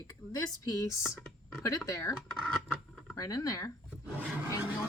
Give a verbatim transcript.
This piece, put it there, right in there, and you'll